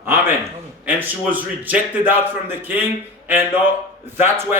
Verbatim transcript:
Amen. Amen. And she was rejected out from the king, and uh, that's where